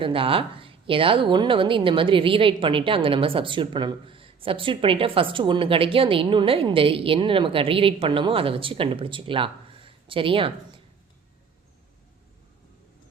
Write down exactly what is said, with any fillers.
இருந்தால் ஏதாவது ஒன்றை வந்து இந்த மாதிரி ரீரைட் பண்ணிவிட்டு அங்கே நம்ம சப்ஸ்டியூட் பண்ணணும். சப்ஸ்டியூட் பண்ணிவிட்டு ஃபஸ்ட்டு ஒன்று கிடைக்கும், அந்த இன்னொன்று இந்த என்ன நமக்கு ரீரைட் பண்ணமோ அதை வச்சு கண்டுபிடிச்சிக்கலாம். சரியா?